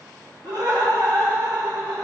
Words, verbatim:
(no speech)